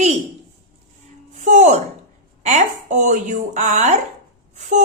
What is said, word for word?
T. Four. F O U R. Four.